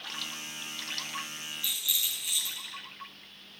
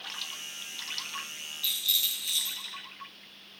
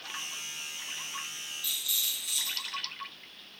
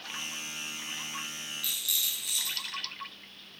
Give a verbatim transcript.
(no speech)